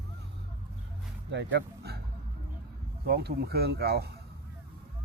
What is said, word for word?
ได้จักสองทุ่มเครื่องเก่า